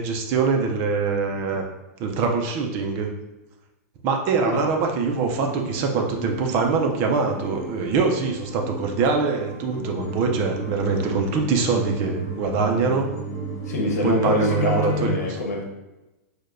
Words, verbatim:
gestione del, del troubleshooting. Ma era una roba che io avevo fatto chissà quanto tempo fa e mi hanno chiamato. Io sì, sono stato cordiale e tutto, ma poi c'è veramente con tutti i soldi che guadagnano, sì, mi poi pagano i lavoratori. Come